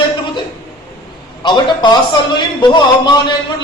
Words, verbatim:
අවට පාසල් වලින් බොහෝ අවමානයන්